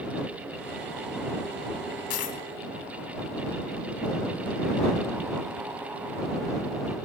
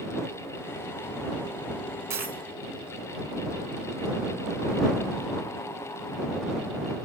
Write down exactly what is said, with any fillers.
(no speech)